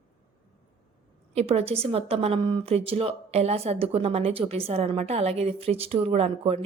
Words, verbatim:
ఇప్పుడొచ్చేసి మొత్తం మనం ఫ్రిడ్జ్‌లో ఎలా సర్దుకున్నామనేది చూపిస్తారనమాట. అలాగే ఇది ఫ్రిడ్జ్ టూర్ గూడా అనుకోండి.